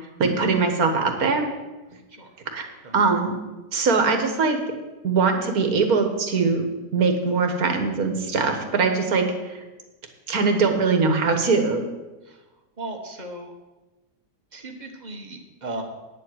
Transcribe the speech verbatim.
like putting myself out there. Um, so I just like want to be able to make more friends and stuff, but I just like kind of don't really know how to. Well, so typically, um,